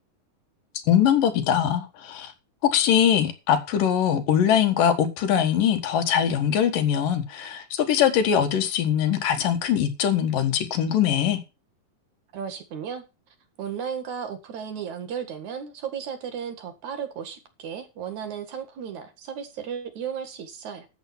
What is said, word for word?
좋은 방법이다. 혹시 앞으로 온라인과 오프라인이 더 잘 연결되면 소비자들이 얻을 수 있는 가장 큰 이점은 뭔지 궁금해. 그러시군요. 온라인과 오프라인이 연결되면 소비자들은 더 빠르고 쉽게 원하는 상품이나 서비스를 이용할 수 있어요.